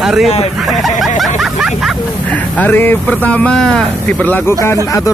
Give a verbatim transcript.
Hari hari pertama diberlakukan aturan